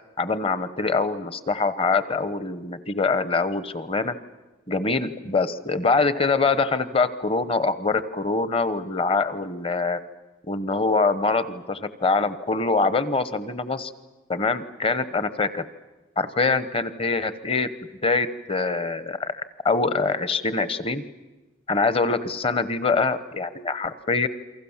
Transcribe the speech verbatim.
عبال ما عملت لي اول مصلحه وحققت اول نتيجه لاول شغلانه. جميل. بس بعد كده بقى دخلت بقى الكورونا واخبار الكورونا والع... وال... وان هو مرض انتشر في العالم كله، وعبال ما وصل لنا مصر. تمام. كانت انا فاكر حرفيا كانت هي في ايه في بدايه آه، او آه، ألفين وعشرين. انا عايز اقول لك السنه دي بقى يعني حرفيا